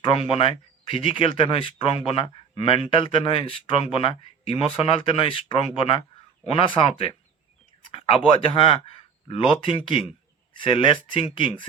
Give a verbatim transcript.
Strong ବନାଏ, physical तेन स्ट्रंग बना, मेंटल तेन स्ट्रंग बना, इमोशनल तेन स्ट्रंग बना। ओना साउते अब जहाँ लो थिंकिंग से लेस थिंकिंग